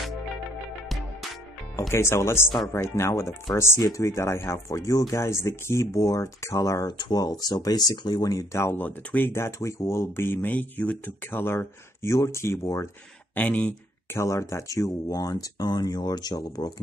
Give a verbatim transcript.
Okay, so let's start right now with the first C A tweak that I have for you guys, the keyboard color twelve. So basically when you download the tweak, that tweak will be make you to color your keyboard any color that you want on your jailbroken